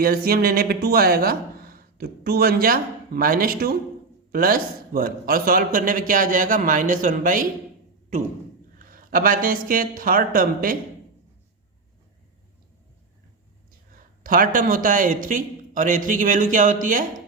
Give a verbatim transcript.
LCM लेने पे to आएगा, तो टू वन जा माइनस टू प्लस वन, और सॉल्व करने पे क्या आ जाएगा माइनस वन बाई टू। अब आते हैं इसके थर्ड टर्म पे। थर्ड टर्म होता है ए थ्री, और ए थ्री की वैल्यू क्या होती है